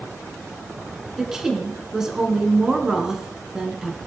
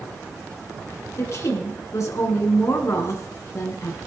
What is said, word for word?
The king was only more wroth than ever.